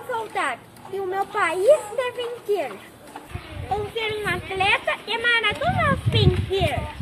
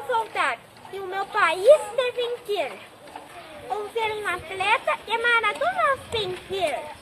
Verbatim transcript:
Soldado e o meu país deve ter. Um ser um atleta e maratona vencer.